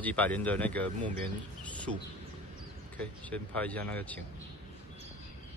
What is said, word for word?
几百年的那个木棉树 ，OK， 先拍一下那个景。